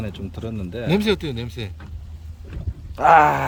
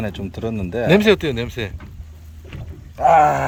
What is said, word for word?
좀 들었는데 냄새 어때요? 냄새. 아.